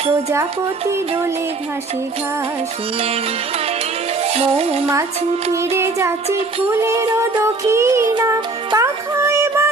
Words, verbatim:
প্রজাপতি দোলে ঘাসে ঘাসে, মৌমাছি ফিরে যাচ্ছে ফুলের দক্ষিণা।